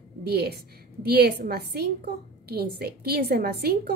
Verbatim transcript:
diez. diez más cinco, quince. quince más cinco,